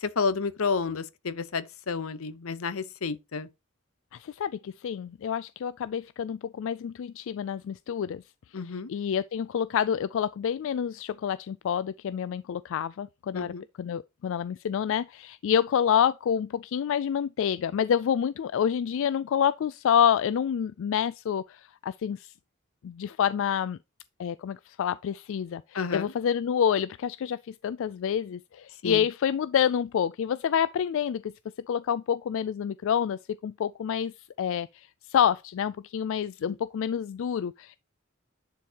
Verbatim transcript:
Você falou do micro-ondas que teve essa adição ali, mas na receita? Ah, você sabe que sim? Eu acho que eu acabei ficando um pouco mais intuitiva nas misturas, Uhum. e eu tenho colocado eu coloco bem menos chocolate em pó do que a minha mãe colocava, quando eu era pe Uhum. quando eu quando ela me ensinou, né, e eu coloco um pouquinho mais de manteiga, mas eu vou muito hoje em dia eu não coloco só eu não meço, assim, s de forma, eh, como é que eu posso falar? Precisa. Eu vou Aham. fazendo no olho, porque acho que eu já fiz tantas vezes, e aí Sim. foi mudando um pouco. E você vai aprendendo que se você colocar um pouco menos no micro-ondas, fica um pouco mais, eh, soft, né, um pouquinho mais um pouco menos duro.